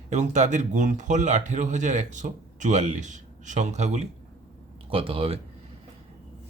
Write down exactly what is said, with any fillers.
এবং তাদের গুণফল আঠেরো হাজার একশো চুয়াল্লিশ, সংখ্যাগুলি কত হবে?